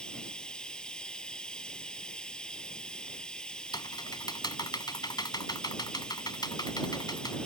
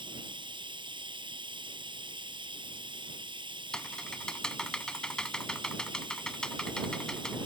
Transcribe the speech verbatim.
(no speech)